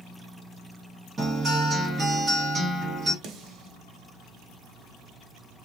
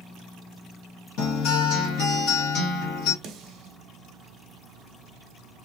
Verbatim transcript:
(no speech)